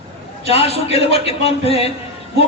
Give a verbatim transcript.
चार सौ किलोवाट के पंप है, वो